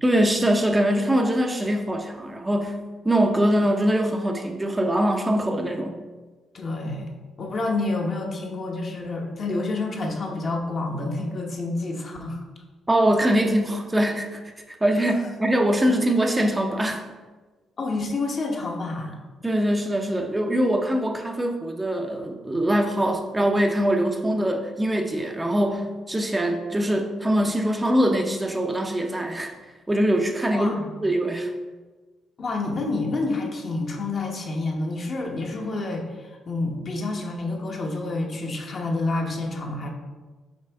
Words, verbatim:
对，是的，是的，感觉他们真的实力好强，然后那种歌的那种真的又很好听，就很朗朗上口的那种。对，我不知道你有没有听过，就是在留学生传唱比较广的那个经济舱。哦，我肯定听过，对，而且而且我甚至听过现场版。哦，你是听过现场版？对对，是的，是的，因为因为我看过咖啡壶的呃 live house，然后我也看过刘聪的音乐节，然后之前就是他们新说唱录的那期的时候，我当时也在，我就有去看那个录哇制，因为。哇，你那你那你还挺冲在前沿的。你是你是会嗯比较喜欢哪个歌手就会去看他的 live 现场吗？还